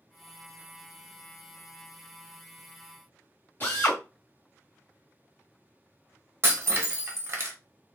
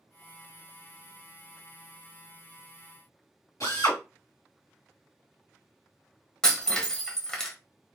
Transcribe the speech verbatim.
(no speech)